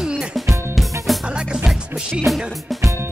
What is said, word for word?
I like a sex machine.